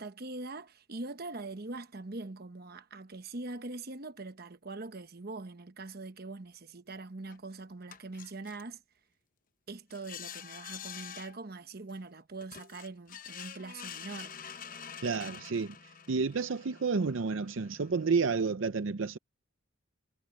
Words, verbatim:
hasta qué edad y otra la derivas también como a, a que siga creciendo, pero tal cual lo que decís vos, en el caso de que vos necesitaras una cosa como las que mencionás, esto de lo que me vas a comentar, como decir, bueno, la puedo sacar en un, en un plazo menor. Claro, sí. Y el plazo fijo es una buena opción. Yo pondría algo de plata en el plazo